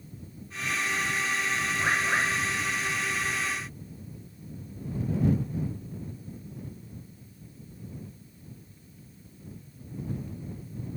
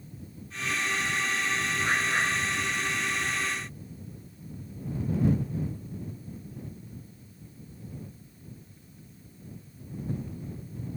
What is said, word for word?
(no speech)